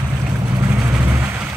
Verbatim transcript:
(no speech)